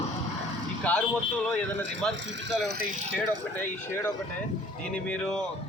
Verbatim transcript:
ఈ కారు మొత్తంలో ఏదైనా రిమార్క్ చూపించాలంటే ఈ షేడ్ ఒకటే ఈ షేడ్ ఒకటే దీన్ని మీరు